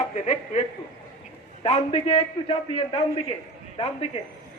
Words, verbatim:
একটু একটু ডান দিকে একটু চাপ দিয়ে, ডান দিকে ডান দিকে